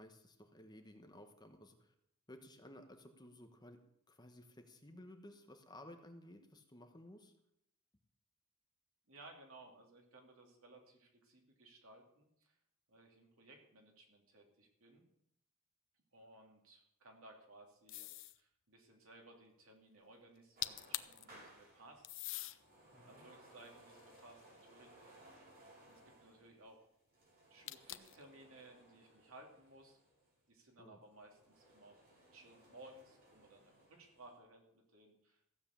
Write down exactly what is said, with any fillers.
meistens noch erledigen an Aufgaben? Also hört sich an, als ob du so quali quasi flexibel bist, was Arbeit angeht, was du machen musst? Ja, genau. Also ich kann mir das relativ flexibel gestalten, weil ich im Projektmanagement tätig bin und kann da quasi ein bisschen selber die Termine organisieren, wie es mir passt. In Anführungszeichen, wie es mir passt natürlich. Es gibt natürlich auch Schulfixtermine, an die ich mich halten muss. Die sind dann Mhm. aber meistens immer schon morgens, wo man dann eine Rücksprache hält mit denen.